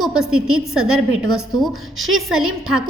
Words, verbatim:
उपस्थितीत सदर भेटवस्तू श्री सलीम ठाकूर